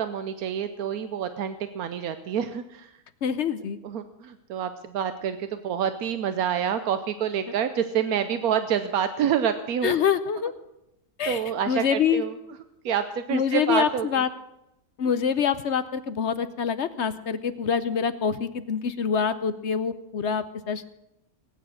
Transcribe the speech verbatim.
कम होनी चाहिए तो ही वो ऑथेंटिक मानी जाती है। जी। तो आपसे बात करके तो बहुत ही मज़ा आया कॉफ़ी को लेकर, जिससे मैं भी बहुत जज़्बात रखती हूँ। तो आशा मुझे भी करती हूँ कि आपसे फिर से मुझे भी बात आपसे होगी। बात मुझे भी आपसे बात करके बहुत अच्छा लगा, ख़ास करके पूरा जो मेरा कॉफ़ी के दिन की शुरुआत होती है, वो पूरा आपके साथ